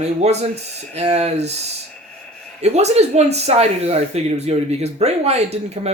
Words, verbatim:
It wasn't as... It wasn't as one-sided as I figured it was going to be, because Bray Wyatt didn't come out